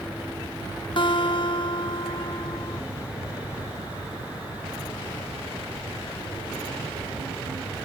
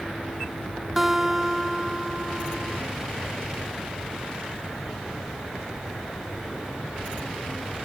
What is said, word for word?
(no speech)